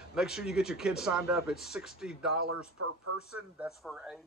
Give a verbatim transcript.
Make sure you get your kids signed up. It's sixty dollars per person. That's for age